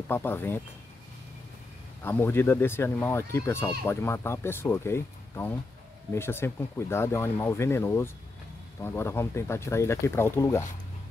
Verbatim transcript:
Papavento. A mordida desse animal aqui, pessoal, pode matar a pessoa, ok? Então, mexa sempre com cuidado, é um animal venenoso. Então agora vamos tentar tirar ele aqui para outro lugar.